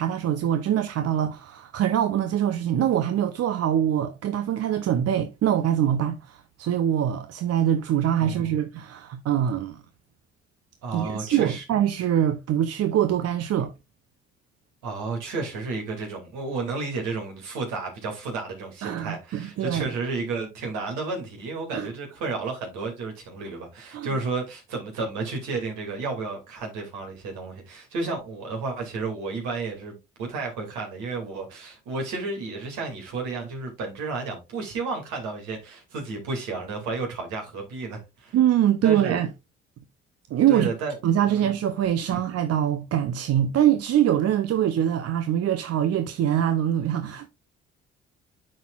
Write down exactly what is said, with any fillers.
查他手机，我真的查到了很让我不能接受的事情，那我还没有做好我跟他分开的准备，那我该怎么办？所以我现在的主张还是哦是，嗯，严哦，确肃，实。但是不去过多干涉。哦，确实是一个这种，我我能理解这种复杂、比较复杂的这种心态，这确对，实是一个挺难的问题，因为我感觉这困扰了很多就是情侣吧，就是说怎么怎么去界定这个要不要看对方的一些东西。就像我的话，其实我一般也是不太会看的，因为我我其实也是像你说的一样，就是本质上来讲，不希望看到一些自己不喜欢的，完又吵架，何必呢？嗯，但是对，因为我觉得对的，但吵架这件嗯。事会伤害到感情，但其实有的人就会觉得啊，什么越吵越甜啊，怎么怎么样，